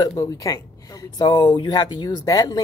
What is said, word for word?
but we can't. But we can't. So you have to use that link.